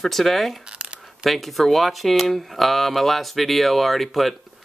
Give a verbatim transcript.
for today. Thank you for watching. Uh, my last video I already put